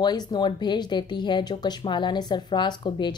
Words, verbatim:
Voice note भेज देती है जो कशमाला ने सरफराज को भेजा।